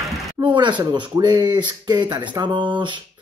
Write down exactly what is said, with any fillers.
Muy buenas amigos culés, ¿qué tal estamos?